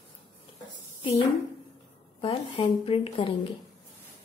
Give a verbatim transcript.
तीन पर hand print करेंगे।